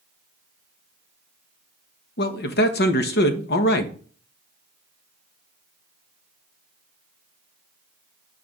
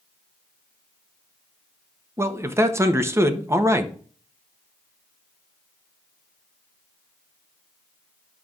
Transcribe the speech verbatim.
Well, if that's understood, all right.